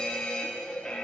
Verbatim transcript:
(no speech)